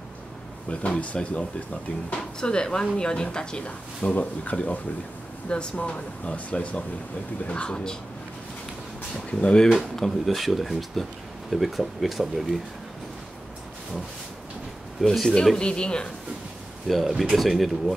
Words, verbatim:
By the time we slice it off, there's nothing. So that one you didn't yeah. touch it lah? No, but we cut it off already. The small one? Ah, slice off. Yeah. I think the hamster Ouch. here. Okay, now wait, wait. Come, we just show the hamster. It wakes up, wakes up already. Oh. You want to see the leg? Still bleeding ah? Yeah, a bit. That's why you need to watch.